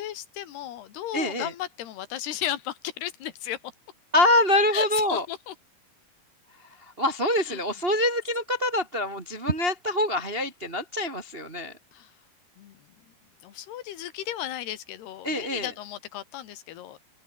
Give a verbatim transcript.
しても、どええええ。う頑張っても私には負けるんですよ。ああ、なるほど。そう。ま、そうですよね。お掃除好きの方だったら、もう自分がやった方が早いってなっちゃいますよね。うーん、お掃除好きではないですけど、ええ便利だええ。と思って買ったんですけど